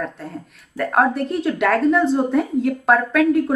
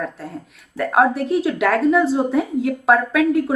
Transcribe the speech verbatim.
करते हैं। और देखिए जो डायगोनल्स होते हैं ये परपेंडिकुलर